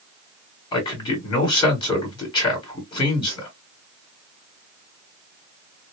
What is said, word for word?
I could get no sense out of the chap who cleans them.